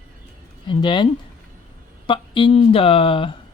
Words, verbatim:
and then but in the